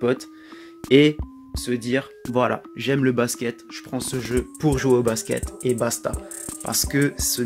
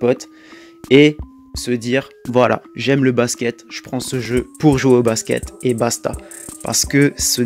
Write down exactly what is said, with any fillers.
potes et se dire voilà, j'aime le basket, je prends ce jeu pour jouer au basket et basta. Parce que ce